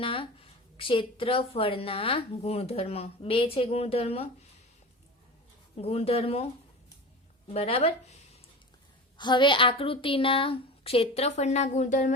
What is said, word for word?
ના ક્ષેત્રફળના ગુણધર્મ, બે છે ગુણધર્મ ગુણધર્મો બરાબર. હવે આકૃતિના ક્ષેત્રફળના ગુણધર્મ